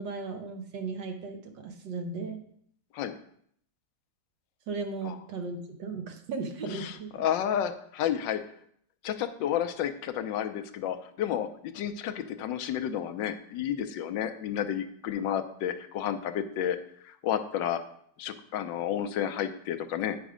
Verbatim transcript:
場合は温泉に入ったりとかするんで、はい。それも多分時間かかるかな。ああ、はいはい。ちゃちゃっと終わらしたい方にはあれですけど、でも一日かけて楽しめるのはね、いいですよね。みんなでゆっくり回って、ご飯食べて、終わったら、食、あの、温泉入ってとかね。